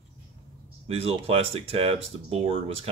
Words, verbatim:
these little plastic tabs. The board was kind